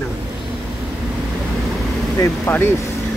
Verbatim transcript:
En París.